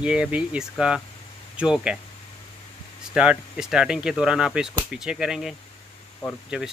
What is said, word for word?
ये अभी इसका चोक है। स्टार्ट स्टार्टिंग के दौरान आप इसको पीछे करेंगे और जब